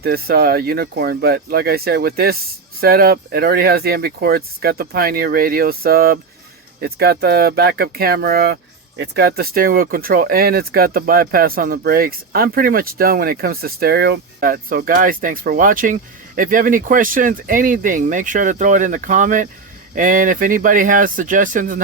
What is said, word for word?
this uh, Unicorn. But like I said, with this setup, it already has the Ambiquartz. It's got the Pioneer radio sub. It's got the backup camera. It's got the steering wheel control, and it's got the bypass on the brakes. I'm pretty much done when it comes to stereo. So guys, thanks for watching. If you have any questions, anything, make sure to throw it in the comment. And if anybody has suggestions on